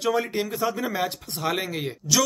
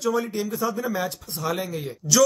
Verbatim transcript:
वाली टीम के साथ भी ना मैच फंसा लेंगे ये। जो